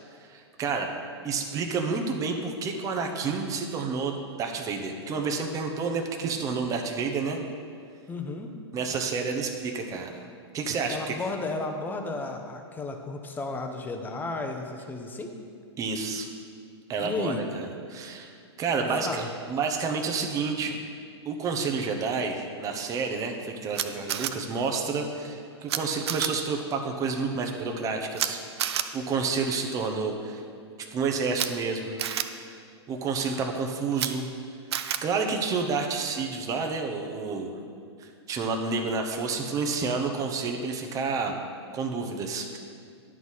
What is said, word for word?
Cara, explica muito bem por que, que o Anakin se tornou Darth Vader. Porque uma vez você me perguntou, né, por que, que ele se tornou Darth Vader, né? Uhum. Nessa série ela explica, cara. O que, que você acha? Ela, que aborda, que... ela aborda aquela corrupção lá dos Jedi, essas coisas assim? Isso. Ela e aborda, cara. Cara, basic, basicamente é o seguinte: o Conselho Jedi, na série, né, que foi que traz a George Lucas, mostra que o Conselho começou a se preocupar com coisas muito mais burocráticas. O Conselho se tornou tipo um exército mesmo. O Conselho estava confuso. Claro que tinha o Darth Sidious lá, né, o, o, tinha um lado negro na força influenciando o Conselho para ele ficar com dúvidas.